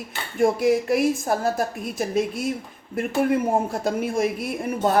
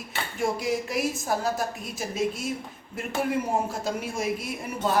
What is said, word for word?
ਜੋ ਕਿ ਕਈ ਸਾਲਾਂ ਤੱਕ ਹੀ ਚੱਲੇਗੀ, ਬਿਲਕੁਲ ਵੀ ਮੋਮ ਖਤਮ ਨਹੀਂ ਹੋਏਗੀ। ਇਹਨੂੰ ਬਾਹਰ